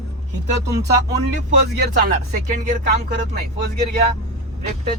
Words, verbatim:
इथं तुमचा only first gear चालणार, सेकंड गिअर काम करत नाही. फर्स्ट गिअर घ्या, ब्रेक टच